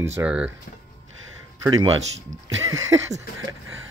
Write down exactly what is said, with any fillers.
Things are pretty much